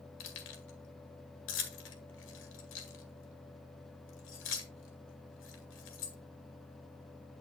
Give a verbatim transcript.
(no speech)